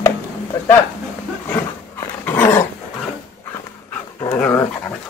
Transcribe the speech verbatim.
Stop.